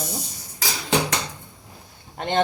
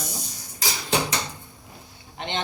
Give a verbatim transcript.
आणि